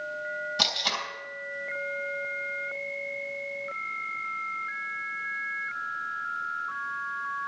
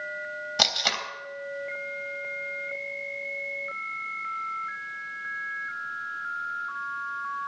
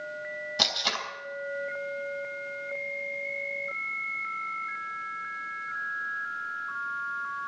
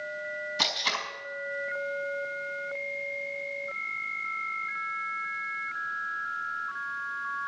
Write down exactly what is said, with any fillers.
(no speech)